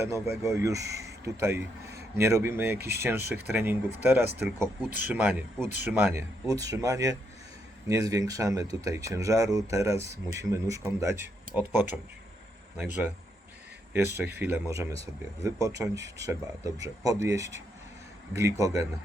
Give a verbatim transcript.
nowego, już tutaj nie robimy jakichś cięższych treningów teraz, tylko utrzymanie, utrzymanie, utrzymanie. Nie zwiększamy tutaj ciężaru, teraz musimy nóżkom dać odpocząć. Także jeszcze chwilę możemy sobie wypocząć, trzeba dobrze podjeść, glikogen